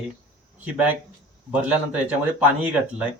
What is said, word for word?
ही bag भरल्यानंतर याच्यामध्ये पाणीही घातलं आहे.